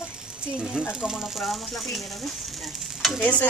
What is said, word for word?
Sí, uh-huh. A como lo probamos la primera vez. Sí. Eso